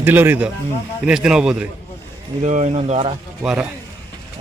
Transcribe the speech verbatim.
Delivery ಇದು ಇನ್ನೆಷ್ಟು ದಿನ ಹೋಗ್ಬೋದು ರೀ? ಇದು ಇನ್ನೊಂದು ವಾರ ವಾರ